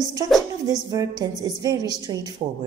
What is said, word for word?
The construction of this verb tense is very straightforward.